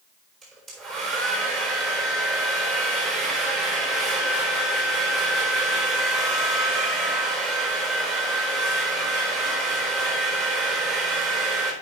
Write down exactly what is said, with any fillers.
(no speech)